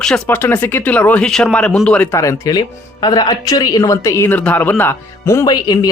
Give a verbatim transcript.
ಸ್ಪಷ್ಟನೆ ಸಿಕ್ಕಿತ್ತು, ಇಲ್ಲ ರೋಹಿತ್ ಶರ್ಮಾರೇ ಮುಂದುವರಿತಾರೆ ಅಂತ ಹೇಳಿ. ಆದರೆ ಅಚ್ಚರಿ ಎನ್ನುವಂತೆ ಈ ನಿರ್ಧಾರವನ್ನ ಮುಂಬೈ ಇಂಡಿಯನ್ಸ್